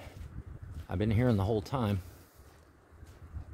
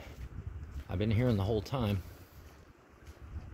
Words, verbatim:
I've been hearing the whole time.